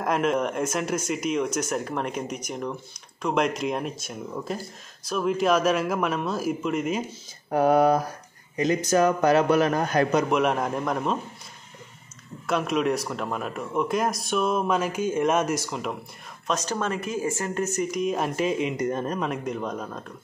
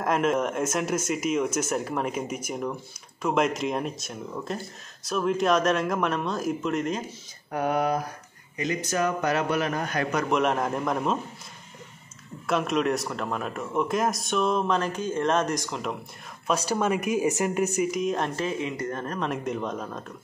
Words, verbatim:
And eccentricity వచ్చేసరికి మనకి ఎంత ఇచ్చిండు, టూ బై త్రీ అని ఇచ్చిండు. ఓకే, సో వీటి ఆధారంగా మనము ఇప్పుడు ఇది ఎలిప్సా, పారాబోలానా, హైపర్బోలానా అని మనము కంక్లూడ్ చేసుకుంటాం అన్నట్టు. ఓకే, సో మనకి ఎలా తీసుకుంటాం, ఫస్ట్ మనకి ఎసెంట్రిసిటీ అంటే ఏంటిది అనేది మనకి తెలియాలన్నట్టు.